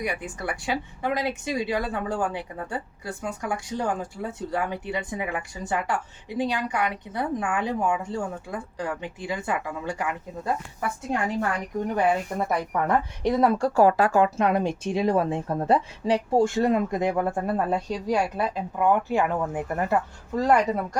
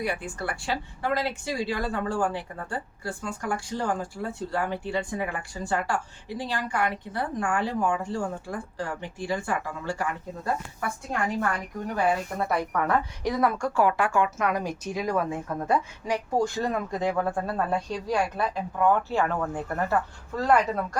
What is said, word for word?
യത്തീസ് collection. നമ്മുടെ next വീഡിയോയിൽ നമ്മൾ വന്നേക്കുന്നത് ക്രിസ്മസ് കളക്ഷനിൽ വന്നിട്ടുള്ള ചുരിദാർ മെറ്റീരിയൽസിൻ്റെ കളക്ഷൻസ് ആട്ടോ. ഇന്ന് ഞാൻ കാണിക്കുന്നത് നാല് മോഡലിൽ വന്നിട്ടുള്ള മെറ്റീരിയൽസ് ആട്ടോ നമ്മൾ കാണിക്കുന്നത്. ഫസ്റ്റ് ഞാൻ ഈ മാനിക്യൂവിന് വേറെക്കുന്ന ടൈപ്പാണ്. ഇത് നമുക്ക് കോട്ട കോട്ടൺ ആണ് മെറ്റീരിയൽ വന്നേക്കുന്നത്. നെക്ക് പോർഷനിൽ നമുക്ക് ഇതേപോലെ തന്നെ നല്ല ഹെവി ആയിട്ടുള്ള എംബ്രോയിഡറി ആണ് വന്നേക്കുന്നത് കേട്ടോ. ഫുള്ളായിട്ട് നമുക്ക്